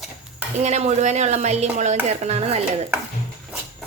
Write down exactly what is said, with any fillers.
ഇങ്ങനെ മുഴുവനുള്ള മല്ലിയും മുളകും ചേർക്കുന്നതാണ് നല്ലത്.